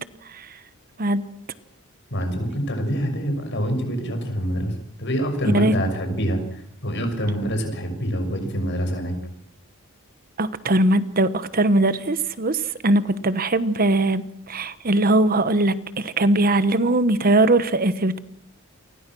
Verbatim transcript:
بعد. ما انت ممكن تاخديها هدايا بقى لو انت بقيتي شاطرة في المدرسة. طب ايه اكتر يا مادة ريت. هتحبيها؟ او ايه اكتر مدرسة تحبيه لو بقيتي في المدرسة هناك؟ اكتر مادة واكتر مدرس، بص انا كنت بحب آه، اللي هو هقولك اللي كان بيعلمهم يطيروا الف...